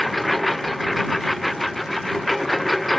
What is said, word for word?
(no speech)